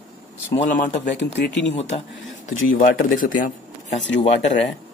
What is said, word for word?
Small amount of vacuum create ही नहीं होता। तो जो ये वाटर देख सकते हैं आप, यहाँ से जो वाटर है